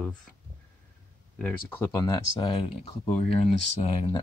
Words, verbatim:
There's a clip on that side, and a clip over here on this side, and that